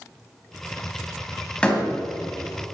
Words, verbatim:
(no speech)